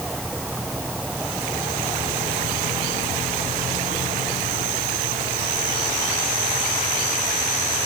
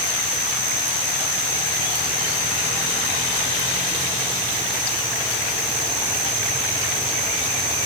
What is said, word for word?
(no speech)